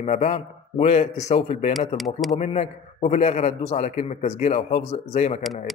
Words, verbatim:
فيما بعد، وتستوفي البيانات المطلوبة منك، وفي الآخر هتدوس على كلمة تسجيل أو حفظ زي ما كان عايز.